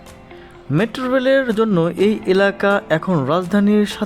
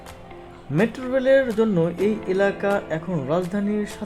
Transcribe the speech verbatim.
metro রেলের জন্য এই এলাকা এখন রাজধানীর